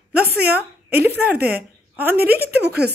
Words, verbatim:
Nasıl ya? Elif nerede? Aa, nereye gitti bu kız?